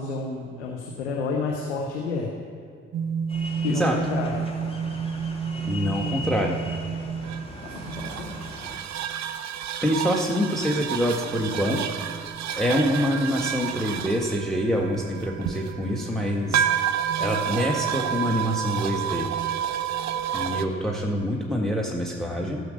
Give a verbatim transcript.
é um, é um super-herói, mais forte ele é. E exato. E não o contrário. Tem só cinco, seis episódios por enquanto. É uma animação em três D, C G I, alguns têm preconceito com isso, mas ela mescla com uma animação dois D. E eu tô achando muito maneira essa mesclagem.